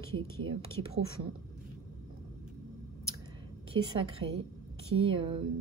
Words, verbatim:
qui est, qui est, qui est profond, qui est sacré, qui est... Euh,